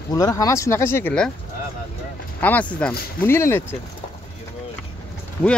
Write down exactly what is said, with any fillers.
Bular hammasi shunaqa shekilli? Ha, mazza. Hammasi sizdan. Buni yili necha? yigirma uch. Bu